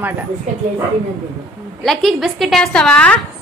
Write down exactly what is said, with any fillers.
లక్కీకి biscuit వేస్తావా?